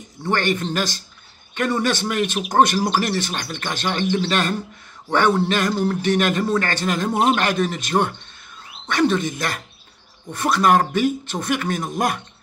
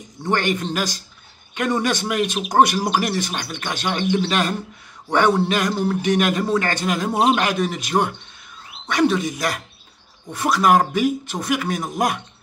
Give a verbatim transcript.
نوعي في الناس. كانوا ناس ما يتوقعوش المقنين يصلح في الكاشا، علمناهم وعاوناهم ومدينا لهم ونعتنا لهم وهم عادوا ينتجوه والحمد لله. وفقنا ربي، توفيق من الله.